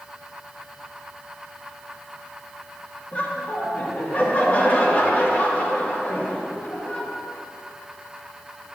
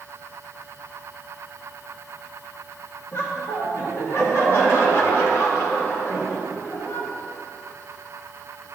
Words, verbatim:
(no speech)